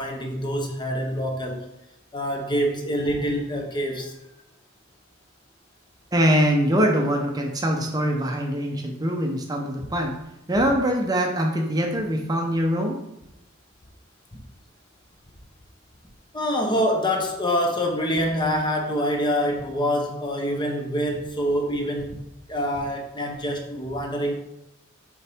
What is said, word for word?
finding those hidden local uh, games, a little uh, caves. And you're the one who can tell the story behind the ancient ruin we stumbled upon. Remember that amphitheater we found near Rome? Oh, oh, that's uh, so brilliant. I had no idea it was uh, even where, so even uh, not just wandering.